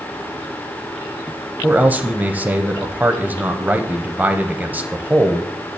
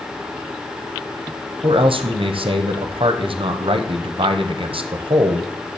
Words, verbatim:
Or else we may say that a part is not rightly divided against the whole,